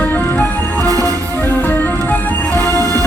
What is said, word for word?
(no speech)